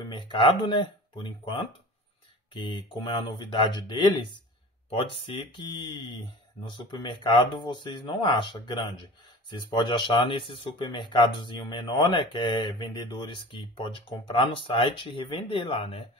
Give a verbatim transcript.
mercado, né? Por enquanto, que como é a novidade deles, pode ser que no supermercado vocês não acham grande. Vocês podem achar nesse supermercadozinho menor, né? Que é vendedores que pode comprar no site e revender lá, né?